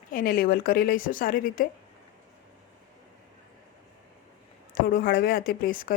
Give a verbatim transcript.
એને લેવલ કરી લઈશું સારી રીતે. થોડું હળવે હાથે પ્રેસ કરી